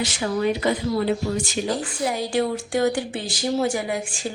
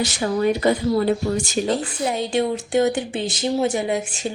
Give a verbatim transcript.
সময়ের কথা মনে পড়ছিল। এই স্লাইডে উঠতে ওদের বেশি মজা লাগছিল।